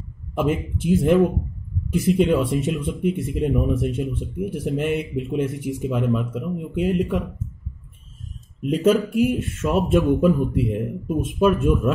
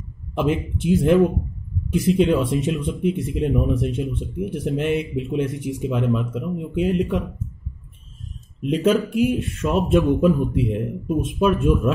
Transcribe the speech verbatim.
अब एक चीज़ है वो किसी के लिए असेंशियल हो सकती है, किसी के लिए नॉन असेंशियल हो सकती है। जैसे मैं एक बिल्कुल ऐसी चीज़ के बारे में बात कर रहा हूँ, क्योंकि लिकर लिकर की शॉप जब ओपन होती है तो उस पर जो